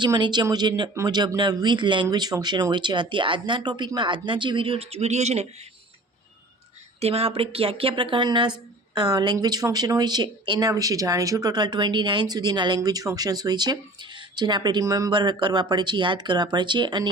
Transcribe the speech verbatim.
જેમાં નીચે મુજબના વિથ લેંગ્વેજ ફંક્શન હોય છે. તે આજના ટોપિકમાં આજના જે વિડીયો વિડીયો છે ને તેમાં આપણે કયા કયા પ્રકારના લેંગ્વેજ ફંક્શન હોય છે એના વિશે જાણીશું. ટોટલ ટ્વેન્ટી નાઇન સુધીના લેંગ્વેજ ફંક્શન્સ હોય છે જેને આપણે રિમેમ્બર કરવા પડે છે, યાદ કરવા પડે છે. અને